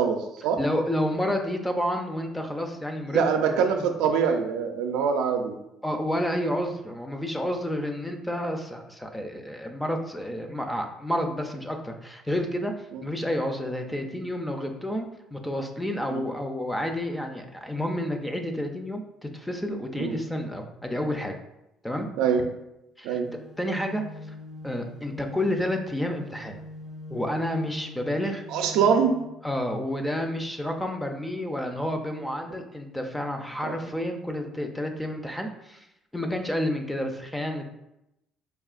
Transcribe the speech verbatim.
خالص صح؟ لو لو مرضي طبعا وانت خلاص يعني لا مرضت. انا بتكلم في الطبيعي اللي هو العادي. اه، ولا اي عذر، ما فيش عذر غير ان انت س... س... مرض م- مرض بس مش اكتر. غير كده ما فيش اي عذر. ده ثلاثين يوم لو غبتهم متواصلين او مم. او عادي يعني، المهم انك تعيد ثلاثين يوم تتفصل وتعيد مم. السنه من الاول. ادي اول حاجه. تمام. ايوه ت- ايوه. تاني حاجه، آه، انت كل ثلاث ايام امتحان، وانا مش ببالغ. اصلا اه، وده مش رقم برميه ولا ان هو بمعدل، انت فعلا حرفيا كل ثلاث ايام امتحان. ما كانش اقل من كده، بس خلينا